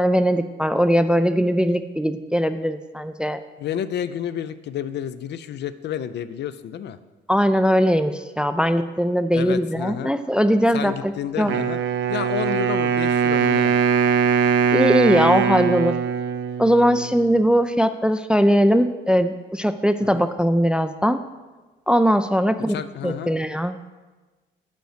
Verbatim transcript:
Venedik var. Oraya böyle günübirlik bir gidip gelebiliriz sence? Venedik'e günübirlik gidebiliriz. Giriş ücretli Venedik'e, biliyorsun değil mi? Aynen öyleymiş ya. Ben gittiğimde Evet. değildi. Hı hı. Neyse ödeyeceğiz Sen yapacak bir gittiğinde, şey hı yok. hı. Ya on euro mu beş euro mu ne? İyi iyi ya o hallolur. O zaman şimdi bu fiyatları söyleyelim. Ee, uçak bileti de bakalım birazdan. Ondan sonra Uçak, hı konuşuruz hı. yine ya.